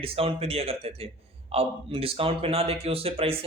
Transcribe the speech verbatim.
Discount पे दिया करते थे। अब डिस्काउंट पे ना देके उससे प्राइस